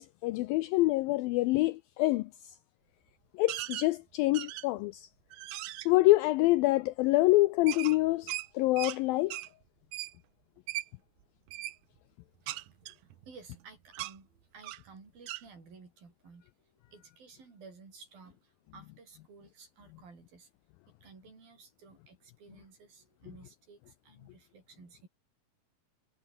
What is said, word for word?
education never really ends. It's just change forms. Would you agree that learning continues throughout life? Yes, I, com- I completely agree with your point. Education doesn't stop after schools or colleges. It continues through experiences, mistakes, and reflections.